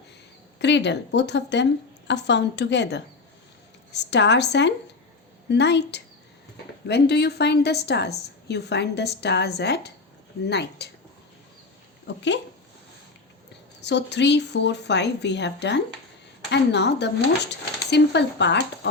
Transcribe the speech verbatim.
cradle. Both of them are found together. Stars and night. When do you find the stars? You find the stars at night. Okay. So three, four, five we have done. And now the most simple part of